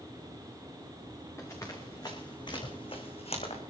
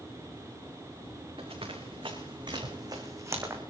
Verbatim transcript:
(no speech)